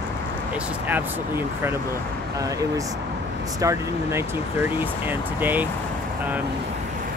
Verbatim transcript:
It's just absolutely incredible. Uh, it was started in the nineteen thirties, and today um,